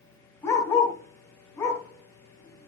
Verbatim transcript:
(no speech)